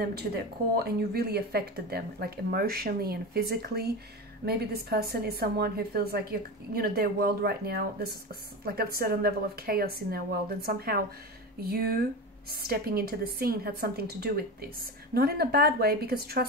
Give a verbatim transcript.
them to their core, and you really affected them, like emotionally and physically. Maybe this person is someone who feels like, you're, you know, their world right now, there's like a certain level of chaos in their world, and somehow you stepping into the scene had something to do with this. Not in a bad way, because trust